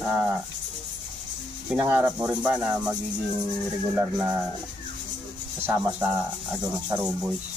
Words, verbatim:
uh, pinangarap mo rin ba na magiging regular na kasama sa, ano, sa Raw Boys?